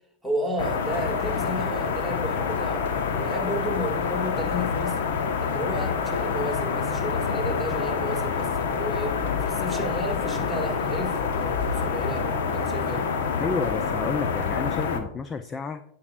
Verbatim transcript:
هو اه ده تلاقي مثلا هو ده لعيب الوحيد بتاعه. اللعيب برضه الموهوب برضه التانيين في مصر اللي هو شغال مواسم بس، شغل السنه ده ده شغال مواسم بس، اللي هو ايه في الصيف شغاله في الشتاء لا هيف فرصه قليله. انت شايف ايه؟ ايوه بس هقول لك يعني انا شايف ان اتناشر ساعه